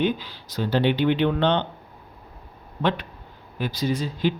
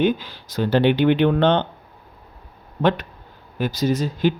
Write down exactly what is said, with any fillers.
so ఎంత negativity ఉన్నా but web series hit